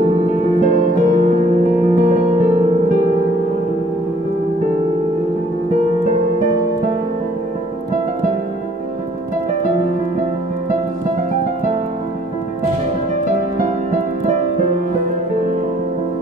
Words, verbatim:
(no speech)